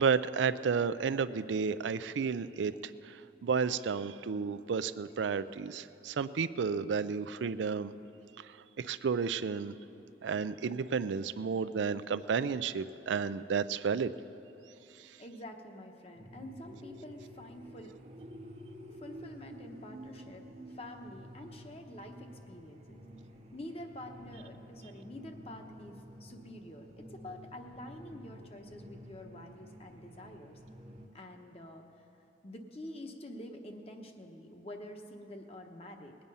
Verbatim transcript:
But at the end of the day, I feel it boils down to personal priorities. Some people value freedom, exploration, and independence more than companionship, and that's valid. Exactly, my friend. And some people find full fulfillment in partnership, family, and shared life experiences. Neither partner, sorry, neither path is superior. It's about aligning your choices with your values and desires. And uh, the key is to live intentionally, whether single or married.